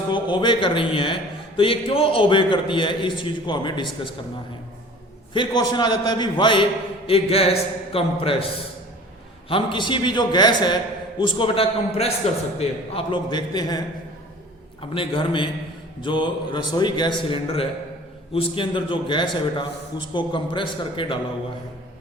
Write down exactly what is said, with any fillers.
को ओबे कर रही हैं, तो ये क्यों ओबे करती है, इस चीज को हमें डिस्कस करना है। फिर क्वेश्चन आ जाता है भी व्हाई ए गैस कंप्रेस। हम किसी भी जो गैस है उसको बेटा कंप्रेस कर सकते हैं। आप लोग देखते हैं अपने घर में जो रसोई गैस सिलेंडर है उसके अंदर जो गैस है बेटा उसको कंप्रेस करके डाला हुआ है।